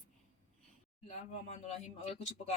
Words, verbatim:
Bismillahirrahmanirrahim और कुछ पका